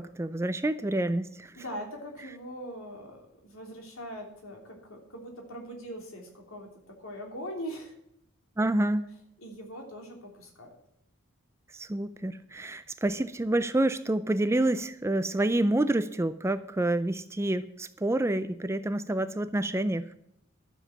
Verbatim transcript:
Как-то возвращает в реальность? Да, это как его возвращает, э, как как будто пробудился из какого-то такой агонии, Ага. и его тоже попускают. Супер. Спасибо тебе большое, что поделилась, э, своей мудростью, как, э, вести споры и при этом оставаться в отношениях.